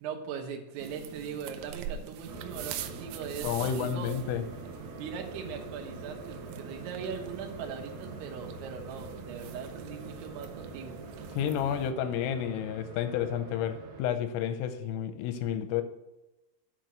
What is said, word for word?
No, pues excelente, Diego, de verdad me encantó muchísimo hablar contigo de esto. No, igualmente. Mira que me actualizaste, porque sí sabía algunas palabritas, pero, pero no, de verdad aprendí mucho más contigo. Sí, no, yo también, y está interesante ver las diferencias y, y similitudes.